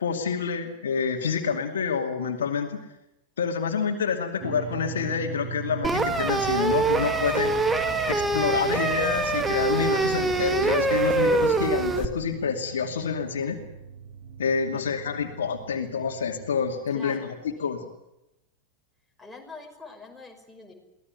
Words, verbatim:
posible eh, físicamente o mentalmente, pero se me hace muy interesante jugar con esa idea y creo que es la magia que tiene el cine, ¿no? Uno puede explorar ideas y crear libros, libros gigantescos y preciosos en el cine, eh, no sé, Harry Potter y todos estos emblemáticos. Hablando de eso, hablando de cine,